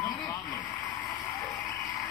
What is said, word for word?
No problem.